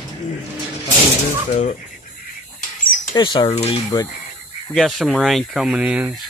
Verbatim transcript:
So it's early, but we got some rain coming in.